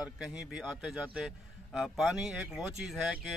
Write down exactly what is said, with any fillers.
और कहीं भी आते जाते पानी एक वो चीज़ है कि